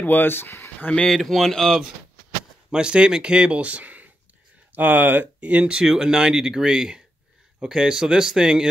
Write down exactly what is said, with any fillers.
was I made one of my statement cables uh, into a ninety degree. Okay, so this thing is